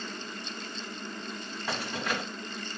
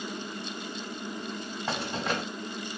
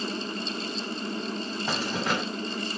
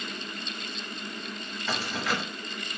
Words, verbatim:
(no speech)